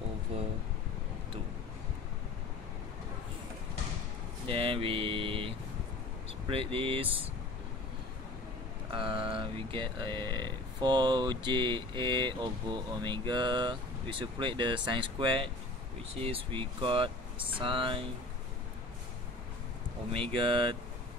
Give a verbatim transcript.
over two. Then we spread this. Uh, we get a four J A over omega. We separate the sine squared, which is we got sine omega